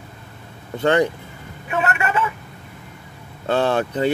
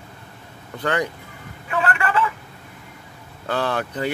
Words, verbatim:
I'm sorry? Uh, can I get